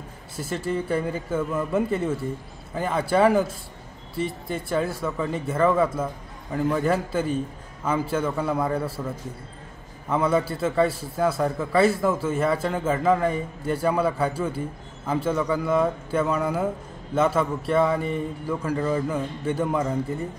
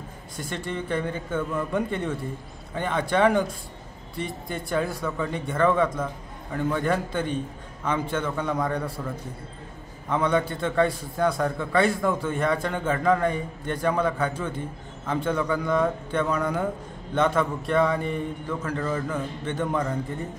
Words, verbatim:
सी C T V कॅमेरे क बंद केली होती आणि अचानक तीस ते चाळीस लोकांनी घेराव घातला आणि मध्यंतरी आमच्या लोकांना मारायला सुरुवात केली. आम्हाला तिथं काही सुचण्यासारखं काहीच नव्हतं. हे अचानक घडणार नाही याची आम्हाला खात्री होती. आमच्या लोकांना त्या मानानं लाथाबुक्या आणि लोखंड रॉडनं बेदम मारहाण केली.